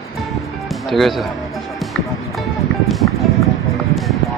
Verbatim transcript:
ঠিক আছে।